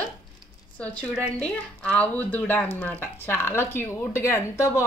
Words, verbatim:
So చూడండి ఆవు దూడ అన్నమాట, చాలా క్యూట్గా ఎంత బాగుంది.